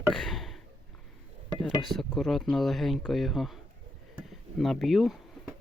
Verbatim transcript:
Зараз акуратно легенько його наб'ю